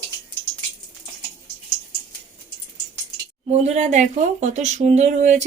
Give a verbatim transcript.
বন্ধুরা দেখো কত সুন্দর হয়েছে।